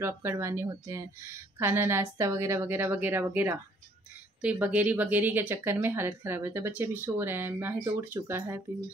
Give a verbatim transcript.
Drop करवाने होते हैं, खाना नाश्ता वगैरह वगैरह वगैरह वगैरह। तो ये बगेरी बगेरी के चक्कर में हालत ख़राब है। तो बच्चे भी सो रहे हैं, माही तो उठ चुका है।